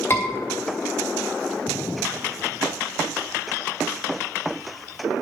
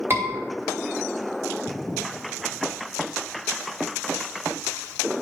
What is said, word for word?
(no speech)